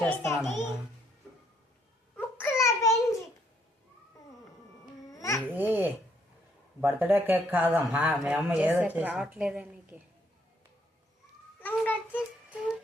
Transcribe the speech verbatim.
చేస్తున్నానమ్మా. ఇది birthday cake కాదమ్మా, మీ అమ్మ ఏదో రావట్లేదా నీకు?